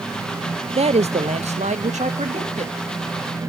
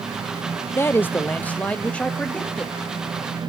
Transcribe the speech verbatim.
That is the landslide which I predicted.